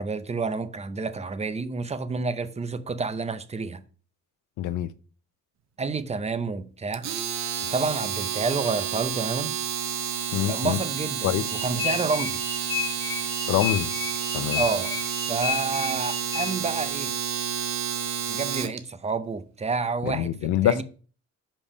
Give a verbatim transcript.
قلت له انا ممكن اعدل لك العربيه دي ومش هاخد منك غير فلوس القطع اللي انا هشتريها. جميل. قال لي تمام وبتاع. طبعا عدلتها له وغيرتها له تماما. مم، مم. فانبسط جدا كويس. وكان بسعر رمزي. رمزي. تمام. اه فقام بقى ايه، جاب لي بقية صحابه وبتاع واحد جميل في جميل. بس التاني.